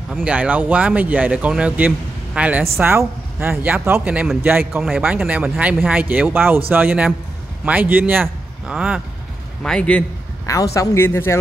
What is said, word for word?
Không gài lâu quá mới về được con neo kim hai không sáu ha, giá tốt cho anh em mình chơi. Con này bán cho anh em mình hai mươi hai triệu bao hồ sơ cho anh em. Máy zin nha. Đó, máy zin, áo sống zin theo xe